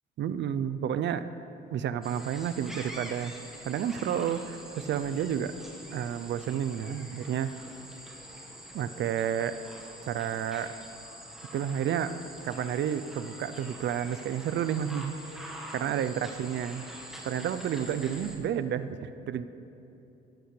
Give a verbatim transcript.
Mhm, pokoknya bisa ngapa-ngapain lah di daripada kadang kan scroll sosial media juga, eee, bosenin kan, akhirnya make cara itulah, akhirnya kapan hari kebuka tuh iklan, terus kayaknya seru deh main, karena ada interaksinya. Ternyata waktu dibuka jadinya beda dari